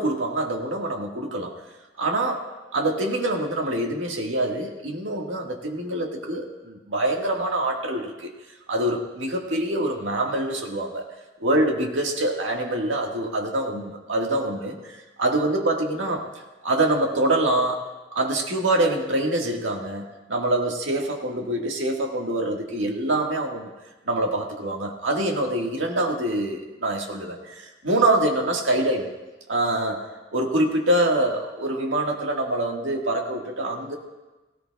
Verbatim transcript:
கொடுப்பாங்க. அந்த உணவை நம்ம கொடுக்கலாம். ஆனால் அந்த திமிங்கலம் வந்து நம்மளை எதுவுமே செய்யாது. இன்னொன்று, அந்த திமிங்கலத்துக்கு பயங்கரமான ஆற்றல் இருக்குது. அது ஒரு மிகப்பெரிய ஒரு மேமல்னு சொல்லுவாங்க. வேர்ல்டு பிக்கஸ்ட் அனிமலில் அது அதுதான் ஒன்று அதுதான் ஒன்று அது வந்து பார்த்திங்கன்னா, அதை நம்ம தொடலாம். அந்த ஸ்கியூபா டைவிங் ட்ரைனர்ஸ் இருக்காங்க. நம்மளை சேஃபாக கொண்டு போயிட்டு சேஃபாக கொண்டு வர்றதுக்கு எல்லாமே அவங்க நம்மளை பார்த்துக்குவாங்க. அது என்னோட இரண்டாவது நான் சொல்லுவேன். மூணாவது என்னென்னா ஸ்கை டைவிங். ஒரு குறிப்பிட்ட ஒரு விமானத்தில் நம்மளை வந்து பறக்க விட்டுட்டு அங்கே